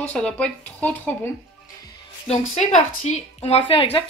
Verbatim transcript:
Ça doit pas être trop trop bon. Donc c'est parti, on va faire exactement